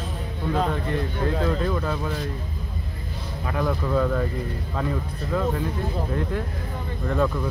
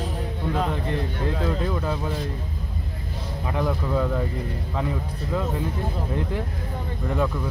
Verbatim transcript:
কুণ্ডটা আর কি ফেরিতে উঠে ওঠার পরে আটা লক্ষ্য করা যায় আর কি পানি উঠছিল ফেনিতে ফেরিতে ওটা লক্ষ্য